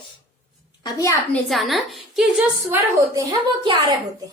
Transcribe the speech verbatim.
अभी आपने जाना कि जो स्वर होते हैं वो क्या होते हैं।